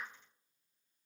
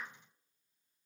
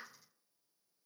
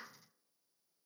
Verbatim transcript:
(no speech)